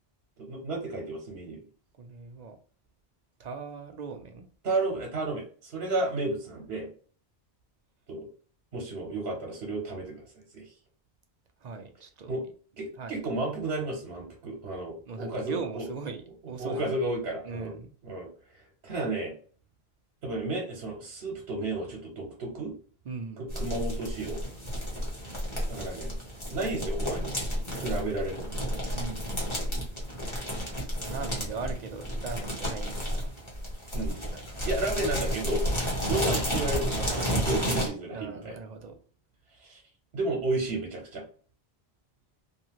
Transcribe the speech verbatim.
な、なんて書いてますメニュー？これはターローメン。ターローメン、ターローメン。それが名物なんで、ともしもよかったらそれを食べてください、ぜひ。はい、ちょっとけ、はい、結構満腹になります、満腹。あの、おかず量もすごい多そう。おかずが多いから。うん。うん、ただね、やっぱり麺、そのスープと麺はちょっと独特。うん、熊本仕様。だからね、ないんですよ、他に。比べられる。ラーメンではあるけど、ラーメンじゃない。うん。いや、ラーメンなんだけど、どうなって言われるのかなるほど。でも美味しい、めちゃくちゃ。